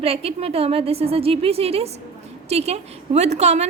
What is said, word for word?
bracket में term है, this is a GP series, ठीक है, विद कॉमन